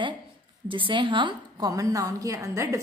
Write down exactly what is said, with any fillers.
जिसे हम common noun के अंदर